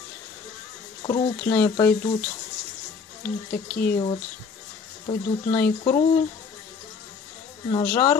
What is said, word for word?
Крупные пойдут вот такие вот, пойдут на икру, на жарку.